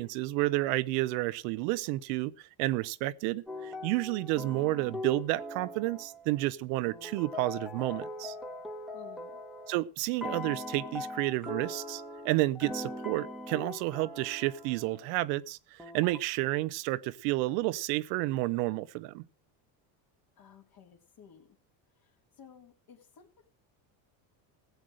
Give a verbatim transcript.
Experiences where their ideas are actually listened to and respected usually does more to build that confidence than just one or two positive moments. Mm. So, seeing others take these creative risks and then get support can also help to shift these old habits and make sharing start to feel a little safer and more normal for them. Okay, I see. So if someone